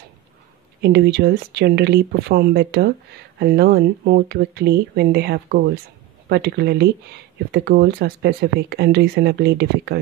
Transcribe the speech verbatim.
Individuals generally perform better and learn more quickly when they have goals, particularly if the goals are specific and reasonably difficult.